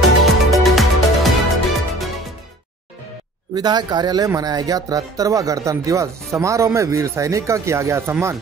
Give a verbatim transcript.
विधायक कार्यालय मनाया गया तिहत्तरवां गणतंत्र दिवस। समारोह में वीर सैनिक का किया गया सम्मान।